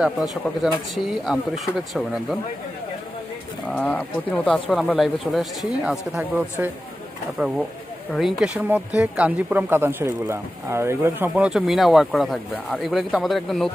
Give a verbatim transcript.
আপনাদের সকলকে জানাচ্ছি আন্তরিক শুভেচ্ছা অভিনন্দন। প্রতিনিয়ত আজকাল আমরা লাইভে চলে আসছি। আজকে থাকবে হচ্ছে আপনার রিং কেসের মধ্যে কাঞ্জিপুরম কাতান শাড়িগুলো, আর এগুলো সম্পূর্ণ হচ্ছে মিনা ওয়ার্ক করা থাকবে। আর এগুলো কিন্তু আমাদের একদম